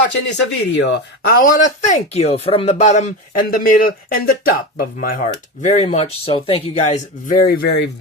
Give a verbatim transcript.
watching this video. I want to thank you from the bottom and the middle and the top of my heart. Very much so. Thank you guys very, very